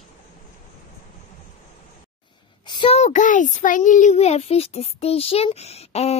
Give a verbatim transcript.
So guys, finally we have reached the station and